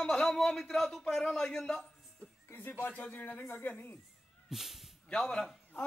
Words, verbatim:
भला मुआ मित्रा तू पैर लाई जंदा किसी पाछा जीना नहीं गया नहीं क्या भला